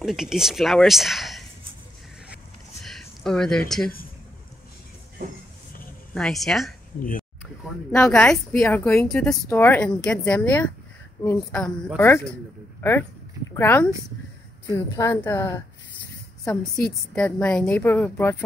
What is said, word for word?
Look at these flowers over there too. Nice, yeah? Yeah. Now guys, we are going to the store and get Zemlia, means um earth, earth, grounds to plant uh, some seeds that my neighbor brought from